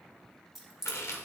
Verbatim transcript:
(no speech)